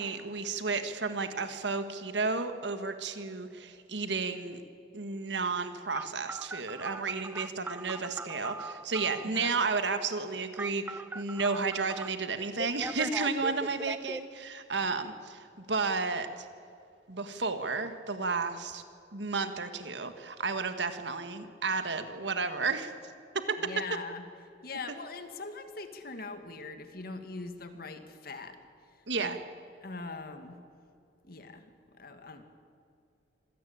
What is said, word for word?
we switched from like a faux keto over to eating non-processed food. Um, we're eating based on the Nova scale. So yeah, now I would absolutely agree, no hydrogenated anything is going onto my bacon. Um, but before the last month or two, I would have definitely added whatever. Yeah. Yeah, well, and sometimes they turn out weird if you don't use the right fat. Yeah. Um, yeah.